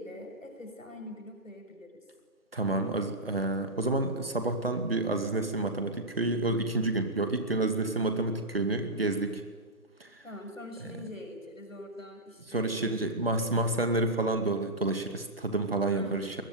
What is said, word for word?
Efes'i aynı güne koyabiliriz. Tamam. Az, e, o zaman sabahtan bir Aziz Nesin Matematik Köyü, o ikinci gün, yok ilk gün Aziz Nesin Matematik Köyü'nü gezdik. Tamam, sonra Şirince'ye geçeriz. Orada işte... Sonra Şirince, mahzenleri falan dolaşırız. Tadım falan yaparız.